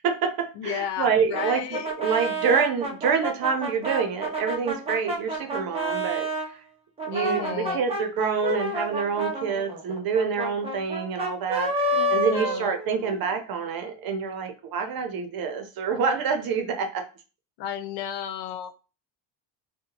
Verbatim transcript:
Yeah, Like like right? like, during during the time you're doing it, everything's great, you're super mom, but you the Mhm. kids are grown and having their own kids and doing their own thing and all that, and then you Mhm. start thinking back on it and you're like, "Why did I do this?" or "Why did I do that?" I know.